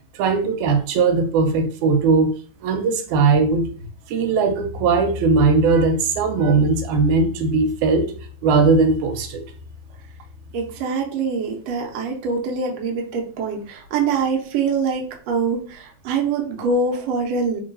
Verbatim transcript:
Trying to capture the perfect photo and the sky would feel like a quiet reminder that some moments are meant to be felt rather than posted. Exactly, that I totally agree with that point, and I feel like uh, I would go for a